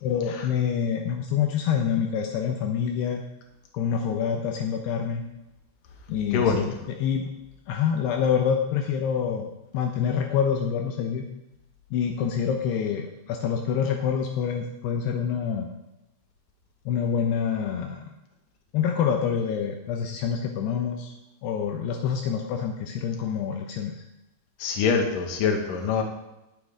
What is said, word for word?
Pero me, me gustó mucho esa dinámica de estar en familia, con una fogata, haciendo carne. Qué Y bonito. sí, y ajá, la, la verdad prefiero mantener recuerdos, volverlos a vivir. Y considero que hasta los peores recuerdos pueden, pueden ser una, una buena, un recordatorio de las decisiones que tomamos o las cosas que nos pasan que sirven como lecciones. Cierto, cierto, ¿no?